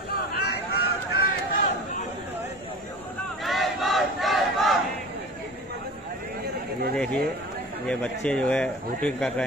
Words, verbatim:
ये देखिए ये बच्चे जो है हूटिंग कर रहे हैं।